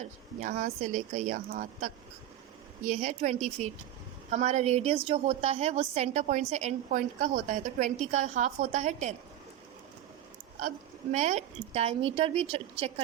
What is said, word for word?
यहाँ से लेकर यहाँ तक ये है ट्वेंटी फीट। हमारा रेडियस जो होता है वो सेंटर पॉइंट से एंड पॉइंट का होता है, तो ट्वेंटी का हाफ होता है टेन। अब मैं डायमीटर भी चेक कर